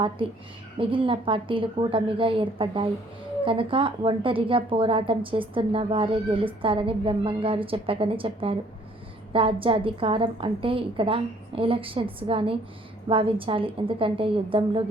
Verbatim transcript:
Party మిగిలిన పార్టీలు కూటమిగా ఏర్పడ్డాయి కనుక ఒంటరిగా పోరాటం చేస్తున్న వారే గెలుస్తారని బ్రహ్మంగారు చెప్పకనే చెప్పారు. రాజ్యాధికారం అంటే ఇక్కడ ఎలక్షన్స్ గానే భావించాలి. ఎందుకంటే యుద్ధంలో